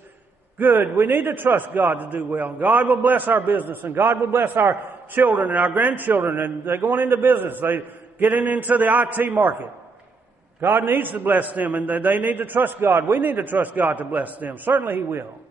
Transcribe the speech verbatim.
good. We need to trust God to do well. God will bless our business, and God will bless our children and our grandchildren, and they're going into business. They're getting into the I T market. God needs to bless them, and they need to trust God. We need to trust God to bless them. Certainly He will.